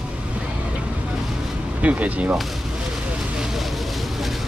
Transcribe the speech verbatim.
你有摕钱无？